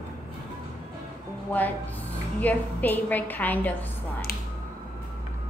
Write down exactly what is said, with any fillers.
What's your favorite kind of slime?